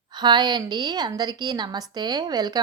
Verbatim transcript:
Hi అండి. అందరికీ నమస్తే. వెల్కమ్